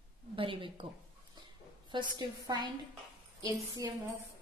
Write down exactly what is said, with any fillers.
ಬರಿಬೇಕು. First you find L C M of